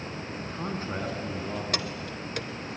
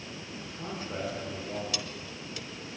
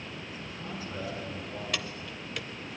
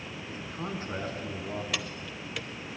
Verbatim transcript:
contract